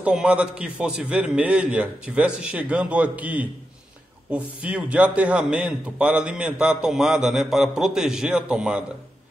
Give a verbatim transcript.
tomada que fosse vermelha, tivesse chegando aqui o fio de aterramento para alimentar a tomada, né, para proteger a tomada.